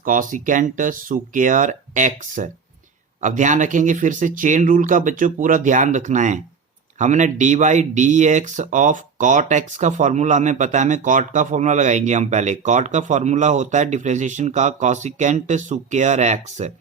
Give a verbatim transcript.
Cosecant square x. अब ध्यान रखेंगे फिर से चेन रूल का बच्चों पूरा ध्यान रखना है। हमने D by D x of cot x का फॉर्मूला हमें पता है, हमें कॉट का फॉर्मूला लगाएंगे हम पहले। कॉट का फॉर्मूला होता है डिफरेंशिएशन का कॉसिकेंट स्क्वायर एक्स।